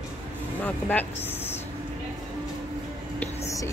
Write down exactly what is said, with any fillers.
Malcolm X. Let's see.